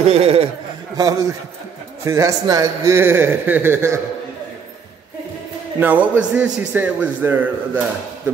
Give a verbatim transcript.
That's not good. Now, what was this? You said it was their the the